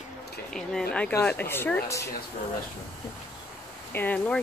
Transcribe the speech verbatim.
Okay. And then I got a shirt. And Lauren